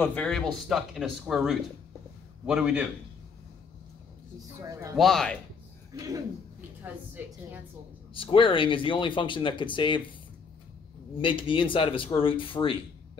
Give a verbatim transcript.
A variable stuck in a square root. What do we do? Why? Because it canceled. Squaring is the only function that could save, make the inside of a square root free.